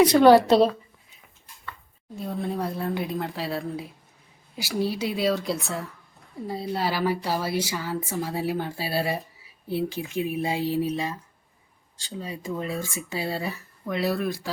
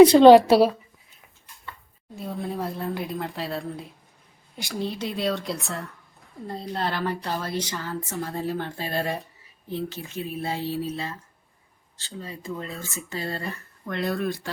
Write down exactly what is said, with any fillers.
ಚಲೋ ಆಯ್ತು ತಗೋ. ದೇವ್ರ ಮನೆ ಬಾಗಿಲನ್ನು ರೆಡಿ ಮಾಡ್ತಾ ಇದ್ದಾರೆ ನೋಡಿ, ಎಷ್ಟು ನೀಟಿದೆ ಅವ್ರ ಕೆಲಸ. ಇನ್ನು ಎಲ್ಲ ಆರಾಮಾಗಿ ತಾವಾಗಿ ಶಾಂತ ಸಮಾಧಾನ ಮಾಡ್ತಾ ಇದ್ದಾರೆ. ಏನು ಕಿರಿಕಿರಿ ಇಲ್ಲ, ಏನಿಲ್ಲ. ಚಲೋ ಆಯಿತು. ಒಳ್ಳೆಯವ್ರು ಸಿಗ್ತಾ ಇದ್ದಾರೆ, ಒಳ್ಳೆಯವರು ಇರ್ತಾರೆ.